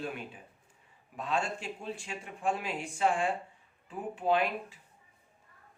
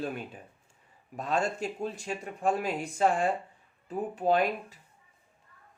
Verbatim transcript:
Kilometre. Bharat के कुल क्षेत्रफल में हिस्सा है टू पॉइंट